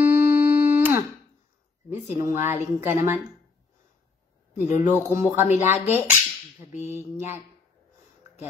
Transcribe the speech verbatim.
Sabi, sinungaling ka naman. Niloloko mo kami lagi. Sabihin yan.